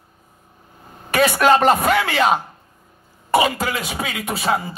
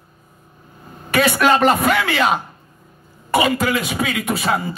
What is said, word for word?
que es la blasfemia contra el Espíritu Santo.